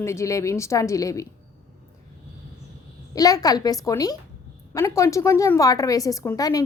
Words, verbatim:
Jalebi, instant jalebi. ఇలా కలిపేసుకొని మనకు కొంచెం కొంచెం వాటర్ వేసేసుకుంటా. నేను